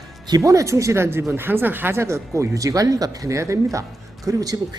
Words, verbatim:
기본에 충실한 집은 항상 하자가 없고 유지관리가 편해야 됩니다. 그리고 집은